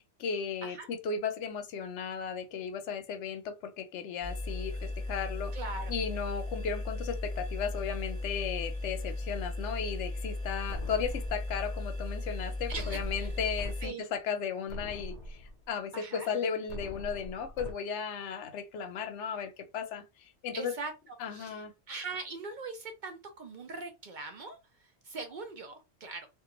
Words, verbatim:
que Ajá. si tú ibas de emocionada, de que ibas a ese evento porque querías ir, festejarlo, Claro. y no cumplieron con tus expectativas, obviamente te decepcionas, ¿no? Y de que si está todavía si está caro, como tú mencionaste, pues, obviamente sí te Sí. sacas de onda y a veces, pues, Ajá. sale el de uno de: "No, pues voy a reclamar, ¿no? A ver qué pasa". Entonces Exacto. ajá. Ajá, y no lo hice tanto como un reclamo, según yo, claro.